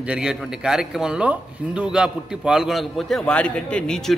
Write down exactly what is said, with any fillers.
జరిగేటువంటి కార్యక్రమంలో హిందువుగా పుట్టి పాల్గొనకపోతే వాడికంటే నీచుడు